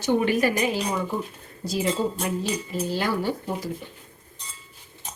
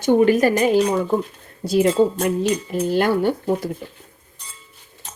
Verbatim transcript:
ചൂടിൽ തന്നെ ഈ മുളകും ജീരകവും മല്ലിയും എല്ലാം ഒന്ന് മൂത്ത് കിട്ടും.